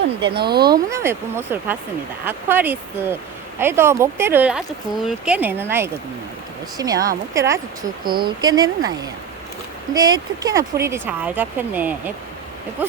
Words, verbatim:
근데 너무너무 예쁜 모습을 봤습니다. 아쿠아리스 아이도 목대를 아주 굵게 내는 아이거든요. 이렇게 보시면 목대를 아주 굵게 내는 아이예요. 근데 특히나 프릴이 잘 잡혔네. 예쁘